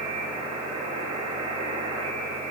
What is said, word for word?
(no speech)